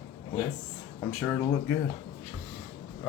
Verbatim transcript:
Yes. I'm sure it'll look good.